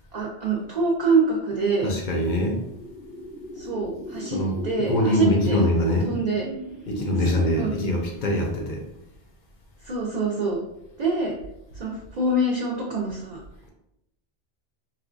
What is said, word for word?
あ、あの等間隔で確かにね。そう走って初めて飛んで、息の電車で息がぴったり合ってて、そうそうそうでそのフォーメーションとかもさ